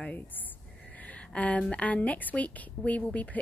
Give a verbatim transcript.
roads. Um, and next week we will be putting